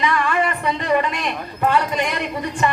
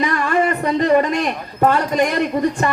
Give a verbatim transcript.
ஆகாஷ் வந்து உடனே பாலத்துல ஏறி குதிச்சா.